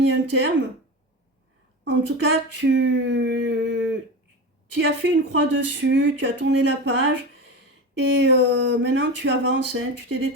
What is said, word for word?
mis un terme. En tout cas, tu, tu as fait une croix dessus, tu as tourné la page et euh, maintenant tu avances, hein, tu t'es détaché.